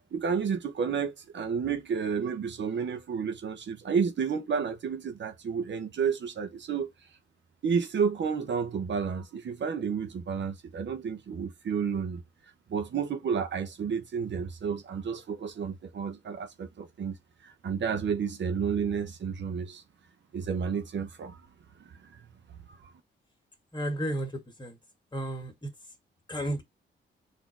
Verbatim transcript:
You can use it to connect and make uh, maybe some meaningful relationships, and use it to even plan activities that you would enjoy socially. So it still comes down to balance. If you find a way to balance it, I don't think you will feel lonely. But most people are isolating themselves and just focusing on the technological aspect of things, and that's where this uh, loneliness syndrome is is emanating from. I agree one hundred percent. Um, it can